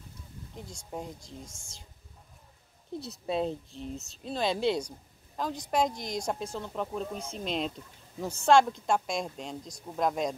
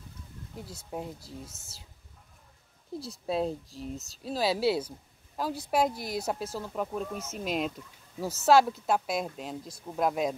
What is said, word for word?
Que desperdício. Que desperdício. E não é mesmo? É um desperdício. A pessoa não procura conhecimento. Não sabe o que está perdendo. Descubra a verdade.